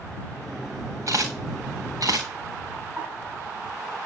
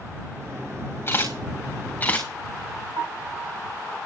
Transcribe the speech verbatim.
(no speech)